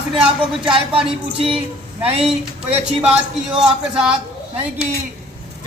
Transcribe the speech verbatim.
उसने आपको कुछ चाय पानी पूछी नहीं, कोई अच्छी बात की हो आपके साथ नहीं की?